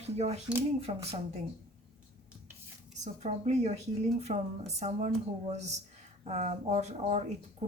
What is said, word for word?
you're healing from something. So probably you're healing from someone who was, um, or, or it could